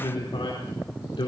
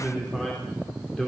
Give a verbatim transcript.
identify the